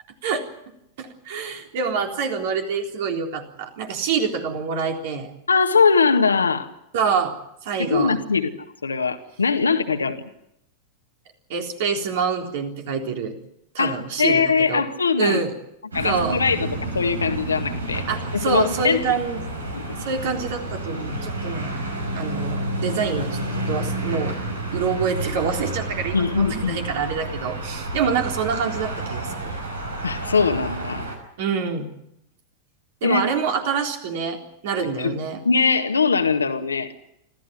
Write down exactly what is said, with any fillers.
でもまあ、最後乗れてすごい良かった。なんかシールとかももらえて。ああ、そうなんだ。そう、最後。どんなシールなのそれは。な、なんて書いてあるの？え、スペースマウンテンって書いてる、ただのシールだけど。えー、あ、そうなんだ。うん。なんかラストライドとかそういう感じじゃなくて。あ、そう、そういう感じ、そういう感じだったと思う。ちょっとね、あの、デザインをちょっともう、うろ覚えっていうか忘れちゃったから今持ってないからあれだけど、でもなんかそんな感じだった気がする。そうなんだ。うん。でもあれも新しくね、なるんだよね。ね、どうなるんだろうね。